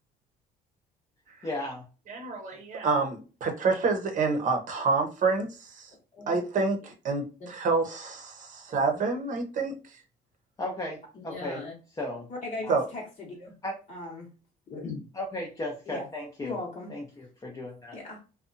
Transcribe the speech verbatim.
Yeah. Generally, yeah. Um, Patricia's in a conference, I think, until seven, I think. Okay, okay, Yeah. so, Greg, I So- just texted you. I- Um, okay, Jessica, Yeah, thank you. you're welcome. Thank you for doing that. yeah.